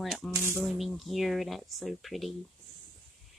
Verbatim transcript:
blooming here. That's so pretty.